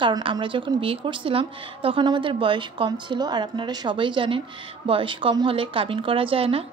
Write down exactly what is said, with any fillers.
কারণ আমরা যখন বিয়ে করছিলাম তখন আমাদের বয়স কম ছিল, আর আপনারা সবাই জানেন বয়স কম হলে কাবিন করা যায় না।